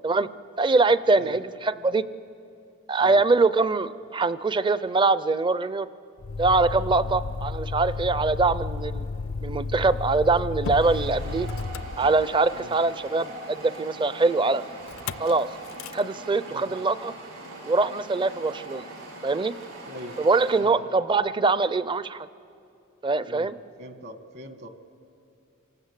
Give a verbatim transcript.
تمام. اي لعيب تاني هيجي في الحقبه دي هيعمل له كام حنكوشه كده في الملعب زي نيمار جونيور، تمام، على كام لقطه، على مش عارف ايه، على دعم من من المنتخب، على دعم من اللعيبه اللي قبليه، على مش عارف كاس عالم شباب ادى فيه مثلا حلو، على خلاص خد الصيت وخد اللقطه وراح مثلا لعب في برشلونه، فاهمني؟ فبقول لك ان هو طب بعد كده عمل ايه؟ ما عملش حاجه. فاهم فاهم؟ فهمت فهمت